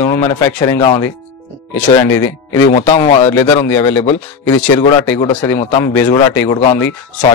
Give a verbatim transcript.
Manufacturing గా ఉంది. చూడండి ఇది ఇది మొత్తం లెదర్ ఉంది అవైలబుల్. ఇది చైర్ కూడా టేక్ వుడ్ వస్తుంది, మొత్తం బేస్ కూడా టేక్ వుడ్ గా ఉంది.